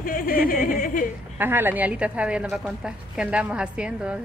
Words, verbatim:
Ajá, la Nialita estaba viendo para contar qué andamos haciendo.